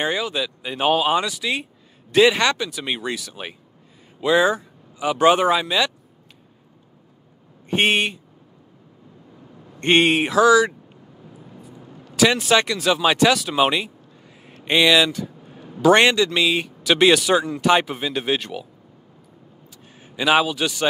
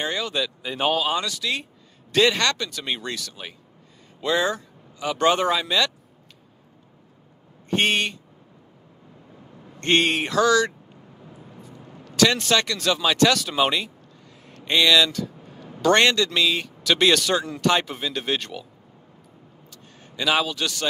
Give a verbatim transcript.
scenario that, in all honesty, did happen to me recently, where a brother I met, he he heard ten seconds of my testimony and branded me to be a certain type of individual. And I will just say,